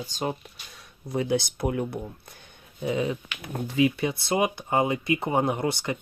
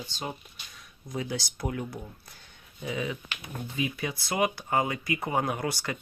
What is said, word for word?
п'ятсот видасть по-любому. дві тисячі п'ятсот, але пікова нагрузка